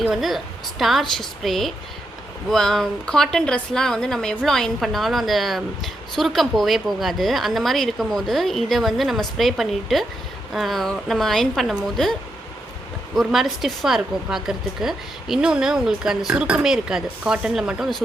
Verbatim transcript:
இது வந்து starch spray. Cotton ட்ரெஸ்லாம் வந்து நம்ம எவ்வளோ அயன் பண்ணாலும் அந்த சுருக்கம் போவே போகாது. அந்த மாதிரி இருக்கும்போது இதை வந்து நம்ம ஸ்ப்ரே பண்ணிவிட்டு நம்ம அயன் பண்ணும் போது ஒரு மாதிரி ஸ்டிஃபாக இருக்கும் பார்க்குறதுக்கு. இன்னொன்று உங்களுக்கு அந்த சுருக்கமே இருக்காது. காட்டனில் மட்டும் அந்த